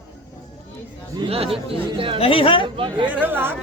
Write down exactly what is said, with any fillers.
नहीं है।